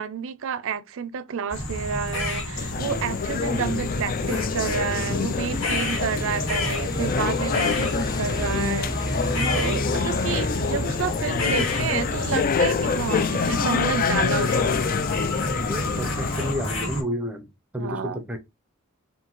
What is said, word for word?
जानवी का एक्सेंट का क्लास ले रहा है, वो एक्सेंट में ढंग से प्रैक्टिस कर रहा है, वो मेन ट्रेन कर रहा है प्रैक्टिस में, बाद में ट्रेनिंग कर रहा है। मतलब कि जब उसका फिल्म देखते हैं तो लगता है कि हाँ समझ ज़्यादा हो। परफेक्टली आपकी मूवी में तभी तो उसको परफेक्ट